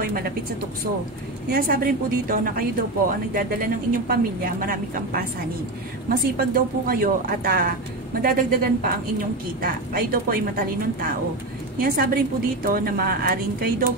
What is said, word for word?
ay malapit sa tukso. Sinasabi rin po dito na kayo daw po ang nagdadala ng inyong pamilya, marami kang pasanin. Masipag daw po kayo at uh, madadagdagan pa ang inyong kita. Kayo daw po ay matalinong tao. Sinasabi rin po dito na maaaring kayo daw